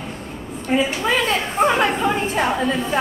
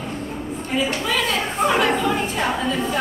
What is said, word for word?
And it landed on my ponytail and then fell.